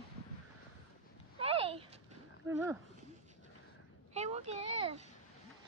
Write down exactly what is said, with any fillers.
Hey! I don't know. Hey, look at this.